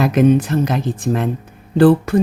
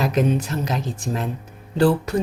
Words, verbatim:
작은 성곽이지만 높은